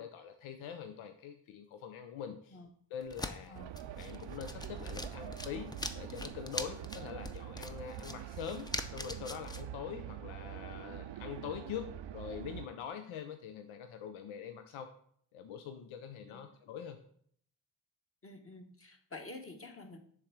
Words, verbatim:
gọi là, thay thế hoàn toàn cái chuyện khẩu phần ăn của mình. Ờ. Nên là bạn cũng nên sắp xếp lại lịch ăn một tí để cho nó cân đối. Có thể là chọn ăn, a, ăn vặt sớm, xong rồi sau đó là ăn tối hoặc là ăn tối trước, rồi nếu như mà đói thêm á thì hoàn toàn có thể rủ bạn bè đi ăn vặt sau để bổ sung cho cái này nó cân đối hơn. Ừm, ừm. Vậy á thì chắc là mình